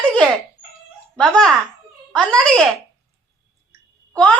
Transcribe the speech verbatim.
बाबा अन्ना कौन